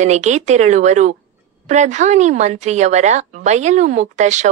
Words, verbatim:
ಯೋಜನೆಗೆ ತೆರಳುವರು. ಪ್ರಧಾನಿ ಮಂತ್ರಿಯವರ ಬಯಲು ಮುಕ್ತ